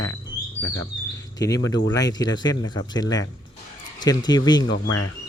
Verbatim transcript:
นะครับทีนี้มาดูไล่ทีละเส้นนะครับเส้นแรกเส้นที่วิ่งออกมา